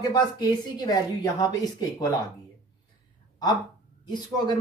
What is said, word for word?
आपके पास के सी की वैल्यू यहां पे इसके इक्वल आ गई है। अब इसको अगर